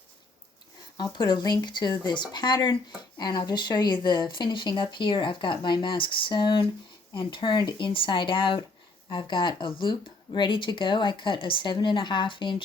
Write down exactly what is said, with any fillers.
I'll put a link to this pattern, and I'll just show you the finishing up here. I've got my mask sewn and turned inside out. I've got a loop ready to go. I cut a seven and a half inch